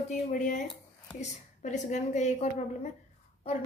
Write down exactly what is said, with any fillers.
होती है, बढ़िया है। इस पर इस गन का एक और प्रॉब्लम है, और